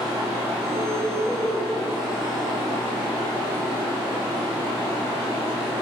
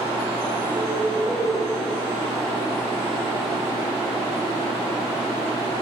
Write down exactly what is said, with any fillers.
(no speech)